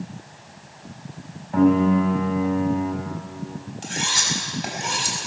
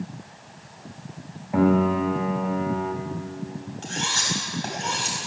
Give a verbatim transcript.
(no speech)